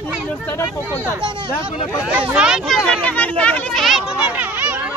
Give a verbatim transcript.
లేకపోతే